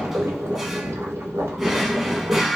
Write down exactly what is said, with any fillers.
(no speech)